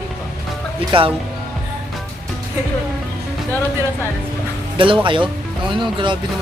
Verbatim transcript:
Ikaw? Doro Tirasanes po. Dalawa kayo? Ano, grabe naman.